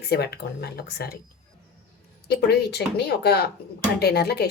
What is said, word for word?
Mixie పట్టుకోండి మళ్ళీ ఒకసారి. ఇప్పుడు ఈ చట్నీ ఒక కంటైనర్లోకి